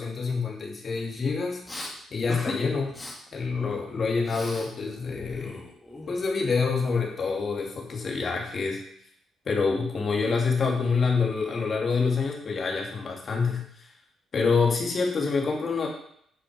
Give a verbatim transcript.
ciento cincuenta y seis gigas y ya está lleno. Lo, lo he llenado pues de, pues de videos sobre todo, de fotos de viajes, pero como yo las he estado acumulando a lo largo de los años, pues ya, ya son bastantes. Pero sí es cierto, si me compro uno,